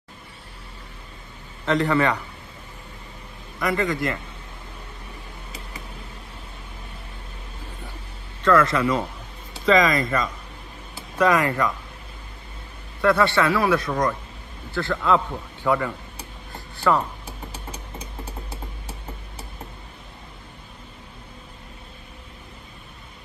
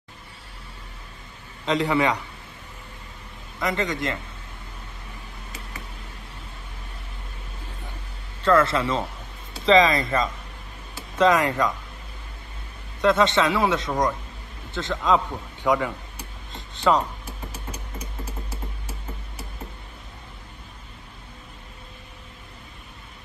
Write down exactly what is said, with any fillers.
哎，厉害没啊？按这个键，这儿闪动，再按一下，再按一下，在它闪动的时候，这是 up 调整上。